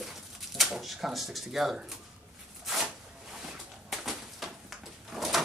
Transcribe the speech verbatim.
This all just kind of sticks together.